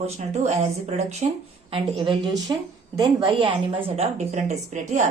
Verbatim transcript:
proportional to energy production and evolution. Then why animals adopt different respiratory